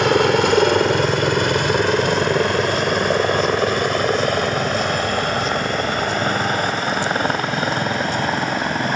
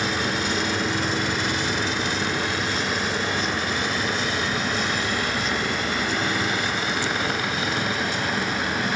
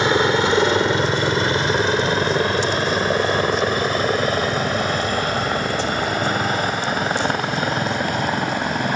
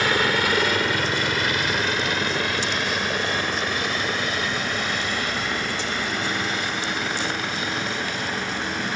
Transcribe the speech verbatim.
(no speech)